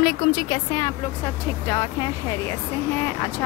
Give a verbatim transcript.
अस्सलाम वालेकुम जी, कैसे हैं आप लोग? सब ठीक ठाक हैं, खैरियत से हैं? अच्छा,